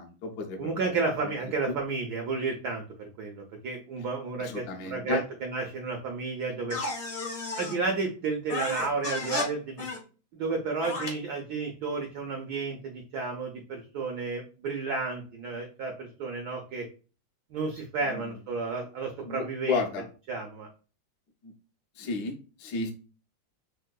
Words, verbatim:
Tanto potrebbe Comunque anche la fami anche la famiglia vuol dire tanto per quello, perché un ba un raga un Assolutamente. ragazzo che nasce in una famiglia dove al di là de del della laurea, al di là del degli dove però ai geni ai genitori c'è un ambiente diciamo di persone brillanti, no, cioè persone, no, che non si fermano Mh. solo alla alla Gu sopravvivenza guarda diciamo, ma Sì, sì.